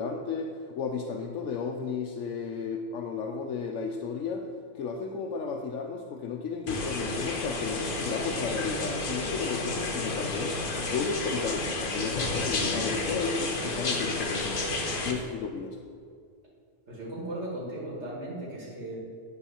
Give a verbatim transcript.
o avistamiento de ovnis eh, a lo largo de la historia, que lo hacen como para vacilarnos porque no quieren que nos conocemos para que nos descubramos la realidad. Pues yo concuerdo contigo totalmente, que es que